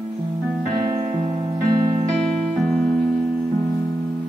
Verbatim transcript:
(no speech)